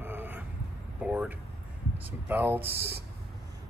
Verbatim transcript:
uh, board, some belts,